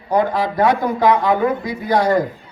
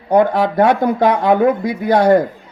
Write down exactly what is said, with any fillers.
और आध्यात्म का आलोक भी दिया है।